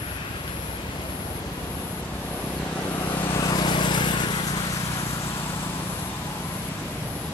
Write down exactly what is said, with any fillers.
(no speech)